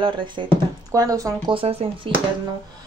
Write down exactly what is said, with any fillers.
la receta cuando son cosas sencillas, no